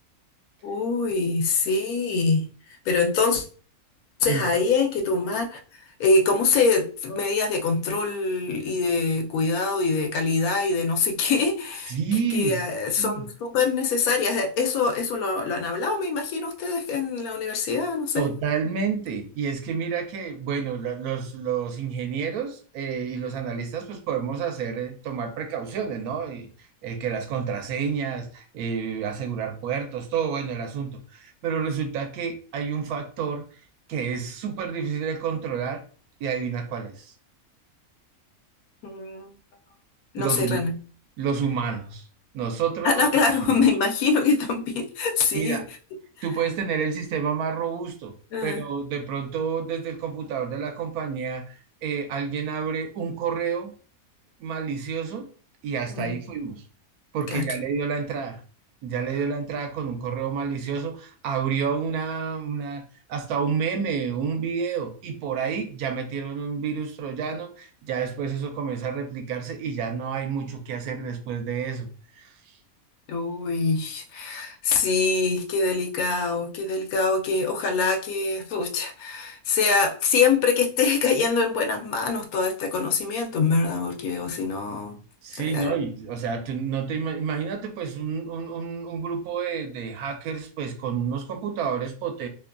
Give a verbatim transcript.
Uy, sí. Pero entonces Mm. ahí hay que tomar, eh, ¿cómo se, medidas de control y de cuidado y de calidad y de no sé qué, que, que, Sí, eh, son sí. súper necesarias? Eso, eso lo, lo han hablado, me imagino ustedes en la universidad, no sé. Totalmente. Y es que mira que, bueno, la- los, los ingenieros eh, y los analistas pues podemos hacer, eh, tomar precauciones, ¿no? Y, eh, que las contraseñas, eh, asegurar puertos, todo bueno el asunto. Pero resulta que hay un factor que es súper difícil de controlar y adivina cuál es. Mm, no Los, sé hum- realmente. los humanos. Nosotros Ah, los no, claro, humanos. me imagino que también, sí. Mira, tú puedes tener el sistema más robusto, Ah, pero de pronto desde el computador de la compañía eh, alguien abre un correo malicioso y hasta ahí mm, fuimos, porque ya cacho. le dio la entrada, ya le dio la entrada con un correo malicioso, abrió una, una, hasta un meme, un video y por ahí ya metieron un virus troyano, ya después eso comienza a replicarse y ya no hay mucho que hacer después de eso. Uy, sí, qué delicado, qué delicado, que ojalá que, pucha, sea siempre que esté cayendo en buenas manos todo este conocimiento, en verdad, porque o si no, Sí, ¿no? cagar. Y, o sea, tú no te ima- imagínate pues un, un, un- un grupo de, de hackers pues con unos computadores potentes